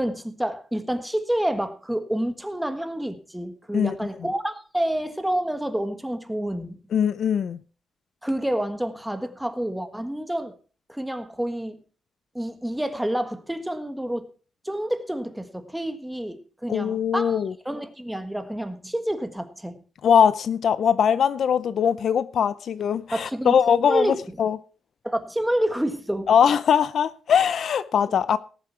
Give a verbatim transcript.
진짜 일단 치즈에 막 그 엄청난 향기 있지. 그 약간 음음. 꼬랑내스러우면서도 엄청 좋은 음음. 그게 완전 가득하고 와 완전 그냥 거의 이 이에 달라붙을 정도로 쫀득쫀득했어. 케익이 그냥 빵 오. 이런 느낌이 아니라 그냥 치즈 그 자체. 와 진짜 와 말만 들어도 너무 배고파 지금. 나 지금 너무 침 먹어 보고 흘리고 있어. 싶어. 나 침 흘리고 있어. 아 맞아. 아